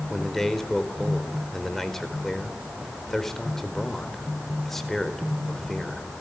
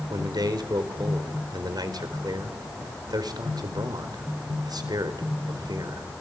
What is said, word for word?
When the days grow cold and the nights are clear, their stalks are broad, the spirit of fear.